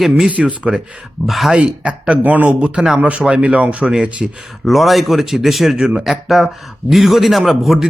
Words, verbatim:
কে miss use করে। ভাই, একটা গণ অভ্যুত্থানে আমরা সবাই মিলে অংশ নিয়েছি, লড়াই করেছি দেশের জন্য, একটা দীর্ঘদিন আমরা ভোট